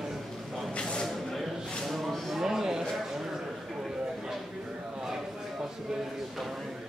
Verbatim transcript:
Possibility of